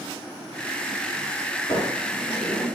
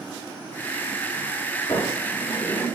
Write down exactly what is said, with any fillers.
(no speech)